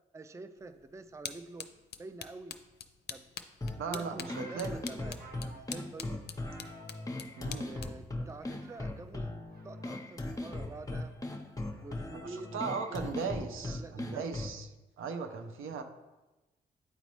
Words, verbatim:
شايفها ده دايس على رجله باينه قوي. لا لا مش هتلاقي تمام. انت على فكره جابوا لقطه اكتر من مره بعدها شفتها. اه كان دايس دايس ايوه كان فيها